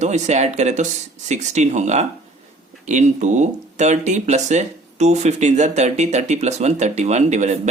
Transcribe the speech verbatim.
तो इसे ऐड करें तो सिक्सटीन होगा into thirty plus two fifteen jar thirty, thirty plus one thirty one divided